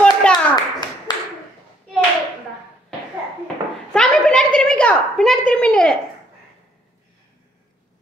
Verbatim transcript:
சாமி பின்னாடி திரும்பிக்கோ, பின்னாடி திரும்பின்னு